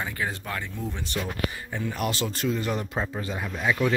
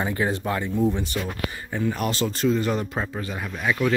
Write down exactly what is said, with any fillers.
to get his body moving. So, and also too, there's other preppers that have an echo